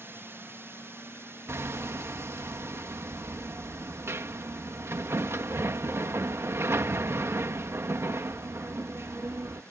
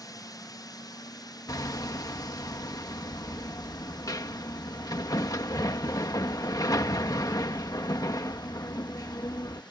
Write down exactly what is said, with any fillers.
(no speech)